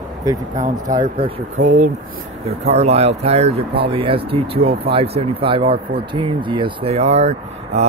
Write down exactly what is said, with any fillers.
fifty pounds tire pressure cold. Their Carlisle tires are probably S T two oh five seventy-five R fourteens. Yes, they are. Uh,